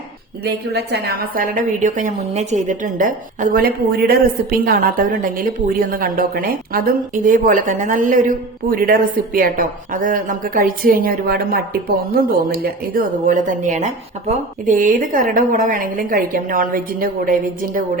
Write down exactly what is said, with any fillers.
ഇതിലേക്കുള്ള ചനാ മസാലയുടെ വീഡിയോ ഒക്കെ ഞാൻ മുന്നേ ചെയ്തിട്ടുണ്ട്. അതുപോലെ പൂരിയുടെ റെസിപ്പിയും കാണാത്തവരുണ്ടെങ്കിൽ പൂരി ഒന്ന് കണ്ടോക്കണേ. അതും ഇതേപോലെ തന്നെ നല്ലൊരു പൂരിയുടെ റെസിപ്പി ആട്ടോ. അത് നമുക്ക് കഴിച്ചു കഴിഞ്ഞാൽ ഒരുപാട് മട്ടിപ്പോ ഒന്നും തോന്നില്ല. ഇതും അതുപോലെ തന്നെയാണ്. അപ്പൊ ഇത് ഏത് കറിയുടെ കൂടെ വേണമെങ്കിലും കഴിക്കാം. നോൺ വെജിന്റെ കൂടെ, വെജിന്റെ കൂടെ